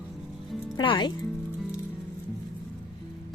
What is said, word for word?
প্রায়